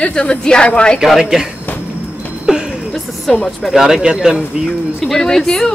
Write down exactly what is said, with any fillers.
Just on the D I Y. Gotta get. This is so much better. Gotta get them views. What do we do?